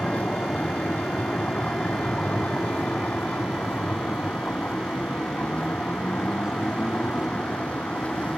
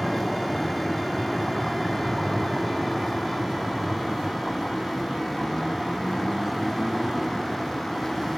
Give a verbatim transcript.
(no speech)